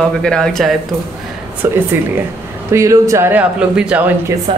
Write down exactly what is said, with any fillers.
अगर आप चाहे तो, सो इसीलिए तो ये लोग जा रहे हैं, आप लोग भी जाओ इनके साथ।